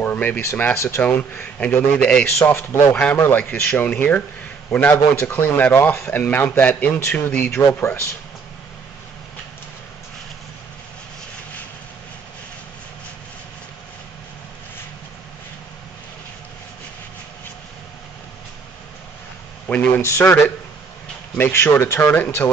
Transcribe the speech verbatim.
or maybe some acetone, and you'll need a soft blow hammer like is shown here. We're now going to clean that off and mount that into the drill press. When you insert it, make sure to turn it until